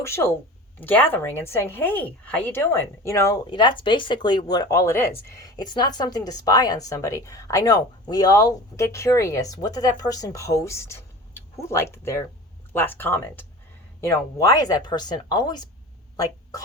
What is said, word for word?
social gathering and saying, hey, how you doing? You know, that's basically what all it is. It's not something to spy on somebody. I know we all get curious. What did that person post? Who liked their last comment? You know, why is that person always like